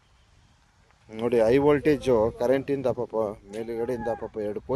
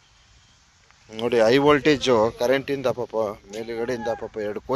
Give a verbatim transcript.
ನೋಡಿ high voltage ಕರೆಂಟಿಂದ ಪಾಪ ಮೇಲುಗಡೆಯಿಂದ ಪಾಪ ಎರಡು